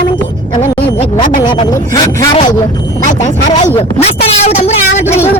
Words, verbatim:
અમે મેં એક બ્લોગ બનાવ્યા પબ્લિક હાર આવી ગયો બાય ચાન્સ હાર આવી ગયો મસ્ત ને આવું તમને આવડતું નહીં